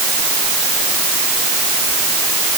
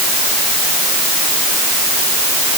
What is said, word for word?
(no speech)